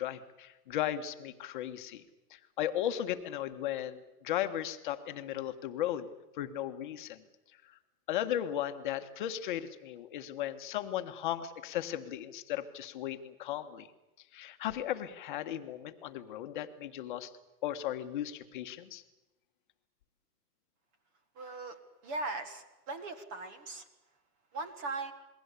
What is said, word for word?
drive drives me crazy. I also get annoyed when drivers stop in the middle of the road for no reason. Another one that frustrates me is when someone honks excessively instead of just waiting calmly. Have you ever had a moment on the road that made you lost or sorry, lose your patience? Well, yes, plenty of times. One time,